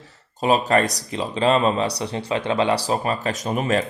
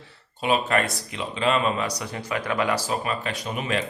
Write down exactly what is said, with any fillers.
colocar esse quilograma, mas a gente vai trabalhar só com a questão numérica.